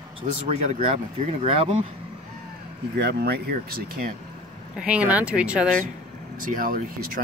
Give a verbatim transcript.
So this is where you got to grab them. If you're going to grab them, you grab them right here because they can't. They're hanging on to each other. See how he's trying.